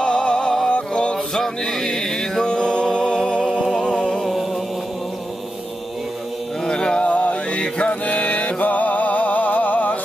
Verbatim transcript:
Cosa nido,